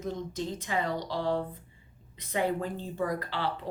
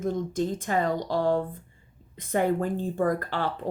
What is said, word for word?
little detail of, say, when you broke up